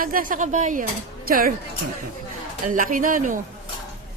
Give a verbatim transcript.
Aga sa kabayan. Char. Ang laki na, no?